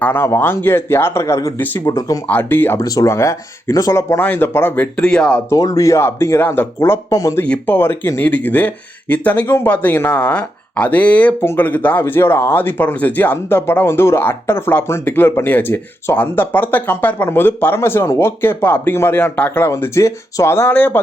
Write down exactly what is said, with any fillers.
ஆனால் வாங்கிய தியேட்டருக்காருக்கும் டிஸ்ட்ரிபியூட்டருக்கும் அடி அப்படின்னு சொல்லுவாங்க. இன்னும் சொல்ல போனால் இந்த படம் வெற்றியா தோல்வியா அப்படிங்கிற அந்த குழப்பம் வந்து இப்போ வரைக்கும் நீடிக்குது. இத்தனைக்கும் பார்த்தீங்கன்னா அதே பொங்கலுக்கு தான் விஜயோட ஆதி படம் செஞ்சு அந்த படம் வந்து ஒரு அட்டர் ஃப்ளாப்னு டிக்ளேர் பண்ணியாச்சு. ஸோ அந்த படத்தை கம்பேர் பண்ணும்போது பரமசிவன் ஓகேப்பா அப்படிங்கிற மாதிரியான டாக்கெல்லாம் வந்துச்சு. ஸோ அதனாலேயே